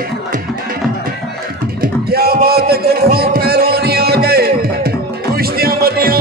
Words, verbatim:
क्या बात है, गुलफाम पहलवानी आ गए, कुश्तियां बनिया